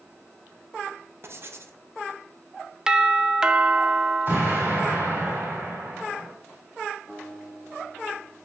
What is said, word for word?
(no speech)